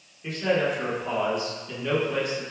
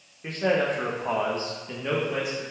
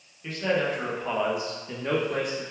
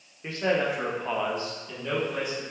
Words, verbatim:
He said after a pause, in no place could